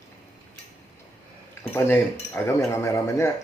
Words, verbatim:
apa nih agak yang rame-ramenya